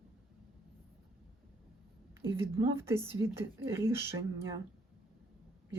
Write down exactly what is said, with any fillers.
І відмовтесь від рішення,